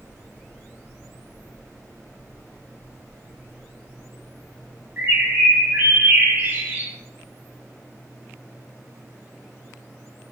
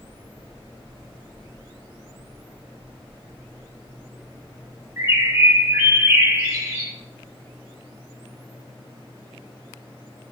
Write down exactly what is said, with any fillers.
(no speech)